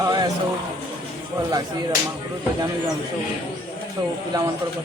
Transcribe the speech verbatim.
ସଉ ଭଲ ଲାଗ୍ସି ରମା ସବୁ ସବୁ ପିଲାମାନଙ୍କର